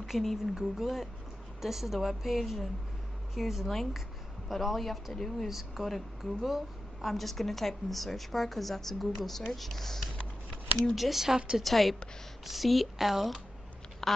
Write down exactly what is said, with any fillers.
You can even Google it. This is the webpage, and here's the link. But all you have to do is go to Google. I'm just gonna type in the search bar because that's a Google search. You just have to type C L